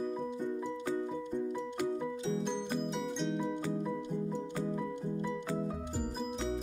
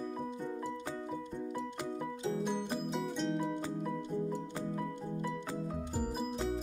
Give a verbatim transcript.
(no speech)